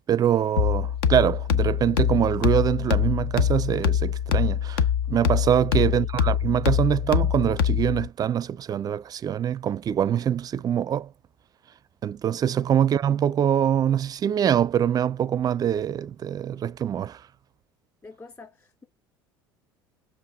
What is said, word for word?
Pero claro, de repente como el ruido dentro de la misma casa se, se extraña. Me ha pasado que dentro de la misma casa donde estamos, cuando los chiquillos no están, no sé, pues se van de vacaciones, como que igual me siento así como, oh. Entonces eso es como que me da un poco, no sé si miedo, pero me da un poco más de, de resquemor. De cosas.